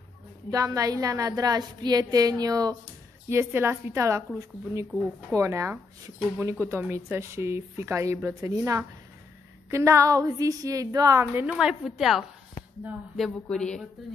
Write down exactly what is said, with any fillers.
Doamna Ileana, dragi prieteni, este la spital la Cluj cu bunicul Conea și cu bunicul Tomiță și fiica ei Brățănina. Când au auzit și ei, Doamne, nu mai puteau de bucurie.